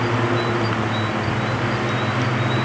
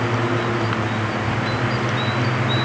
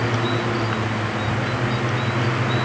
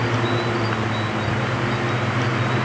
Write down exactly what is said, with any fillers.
(no speech)